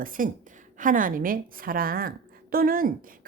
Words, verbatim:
것은 하나님의 사랑 또는